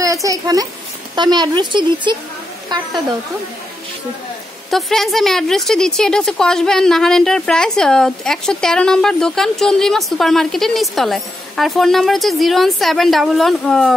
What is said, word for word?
হয়েছে এখানে। তো আমি অ্যাড্রেসটি দিচ্ছি, কার্ডটা দাও তো। তো ফ্রেন্ডস আমি অ্যাড্রেসটি দিচ্ছি, এটা হচ্ছে কসবান নাহার এন্টারপ্রাইজ, একশো তেরো নম্বর দোকান, চন্দ্রিমা সুপার মার্কেটের নিচতলায়। আর ফোন নাম্বার হচ্ছে zero one seven double one